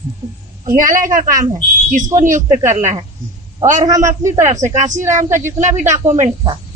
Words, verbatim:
न्यायालय का काम है किसको नियुक्त करना है। और हम अपनी तरफ से कांशीराम का जितना भी डॉक्यूमेंट था